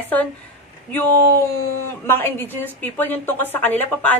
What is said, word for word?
lesson yung mga indigenous people, yung tungkol sa kanila, paano